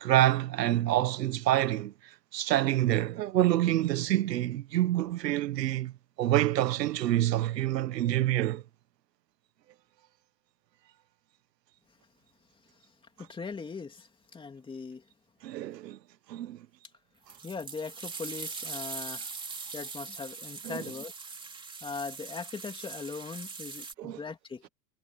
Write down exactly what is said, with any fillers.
grand and awe-inspiring. Standing there, overlooking the city, you could feel the weight of centuries of human endeavor. It really is. And the yeah, the Acropolis uh, that must have incredible. Uh, the architecture alone is breathtaking.